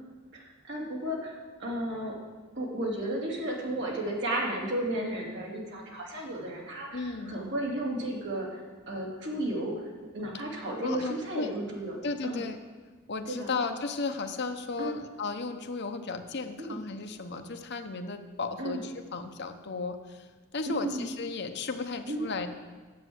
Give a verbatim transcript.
嗯，不过，呃，我我觉得就是从我这个家人周边人的印象里，好像有的人他嗯。很会用这个，呃，猪油，哪怕炒这个蔬哦哦，菜也用对，猪油，对对嗯，对，我对吧？知道，就是好像说，嗯。呃，用猪油会比较健康还嗯。是什么，就是它里面的饱和脂嗯。肪比较多，但是我其实嗯，也吃不太出来，嗯。